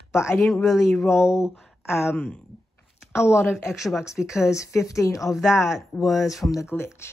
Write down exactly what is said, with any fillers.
but I didn't really roll um, a lot of extra bucks because fifteen of that was from the glitch.